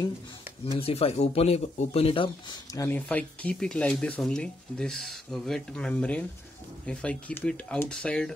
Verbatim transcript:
means if I open it open it up, and if I keep it like this only, this uh, wet membrane, if I keep it outside